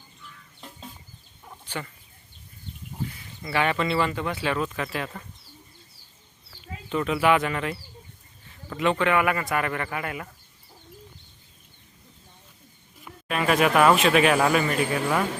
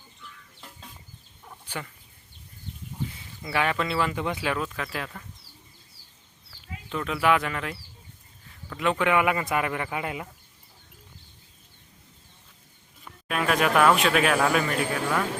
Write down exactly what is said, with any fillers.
चल गाया पण निवांत बसल्या रोज करते आता. टोटल दहा जाणार आहे पण लवकर यावं लागेल चारा बिरा काढायला. टँकाच्या आता औषधं घ्यायला आलो मेडिकलला.